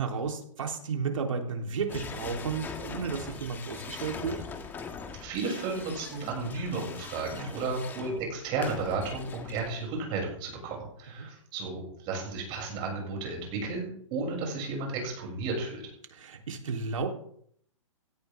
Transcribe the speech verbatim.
heraus, was die Mitarbeitenden wirklich brauchen, ohne dass sich jemand bloßgestellt fühlt? Viele Firmen nutzen anonyme Umfragen oder holen externe Beratung, um ehrliche Rückmeldungen zu bekommen. So lassen sich passende Angebote entwickeln, ohne dass sich jemand exponiert fühlt. Ich glaube,